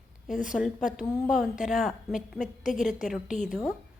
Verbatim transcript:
ಇದು ಸ್ವಲ್ಪ ತುಂಬ ಒಂಥರ ಮೆತ್ತ ಮೆತ್ತಗಿರುತ್ತೆ ರೊಟ್ಟಿ ಇದು.